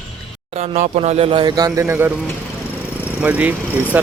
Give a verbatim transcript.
मित्रांनो आपण आलेलो आहे गांधीनगर मध्ये.